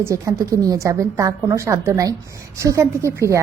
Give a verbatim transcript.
যেখান থেকে নিয়ে যাবেন তার কোনো সাধ্য নাই, সেখান থেকে ফিরে